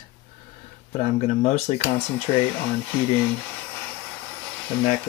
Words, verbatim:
But I'm going to mostly concentrate on heating the neck